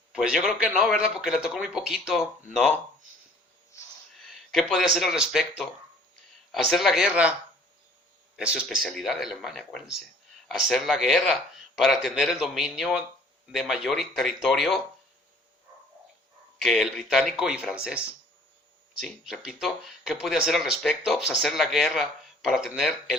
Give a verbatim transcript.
Pues yo creo que no, ¿verdad? Porque le tocó muy poquito. No. ¿Qué podía hacer al respecto? Hacer la guerra. Es su especialidad de Alemania, acuérdense. Hacer la guerra para tener el dominio de mayor territorio que el británico y francés. ¿Sí? Repito, ¿qué podía hacer al respecto? Pues hacer la guerra para tener el